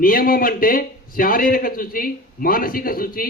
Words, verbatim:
నియమం అంటే శారీరక శుచి, మానసిక శుచి,